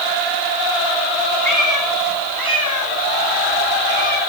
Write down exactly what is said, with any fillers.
(no speech)